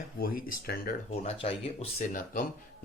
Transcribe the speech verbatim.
वही स्टैंडर्ड होना चाहिए, उससे न कम